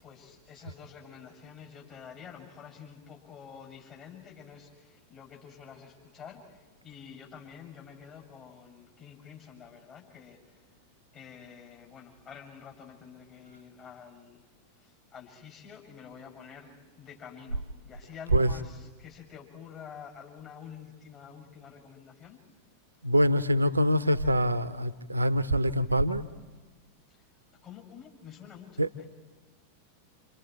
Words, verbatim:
Pues esas dos recomendaciones yo te daría, a lo mejor así un poco diferente, que no es lo que tú suelas escuchar. Y yo también, yo me quedo con King Crimson, la verdad, que, eh, bueno, ahora en un rato me tendré que ir al, al fisio y me lo voy a poner de camino. ¿Y así algo pues, más que se te ocurra, alguna última, última recomendación? Bueno, si no conoces a, a Emerson Lake and Palmer. ¿Cómo, cómo? Me suena mucho. Eh,